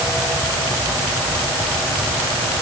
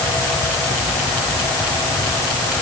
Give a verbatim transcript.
(no speech)